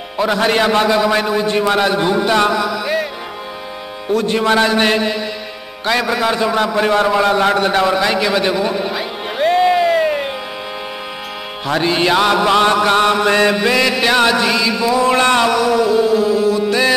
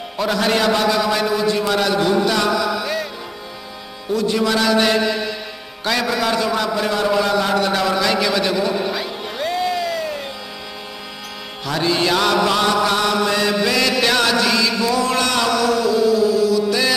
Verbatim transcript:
और हरिया बागा कमाई ने उज्जी महाराज घूमता। उज्जी महाराज ने कई प्रकार से अपना परिवार वाला लाड लडावर कहीं के देखो हरिया बागा में बेटा जी बोलाऊ